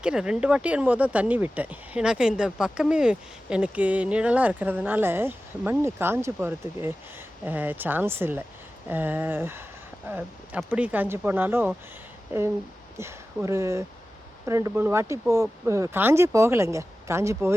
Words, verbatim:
ரெண்டு வாட்டி என்னமோ தான் தண்ணி விட்டேன். ஏன்னாக்கா இந்த பக்கமே எனக்கு நிழலாக இருக்கிறதுனால மண் காஞ்சி போகிறதுக்கு சான்ஸ் இல்லை. அப்படி காஞ்சி போனாலும் ஒரு ரெண்டு மூணு வாட்டி போ காஞ்சி போகலைங்க, காஞ்சி போக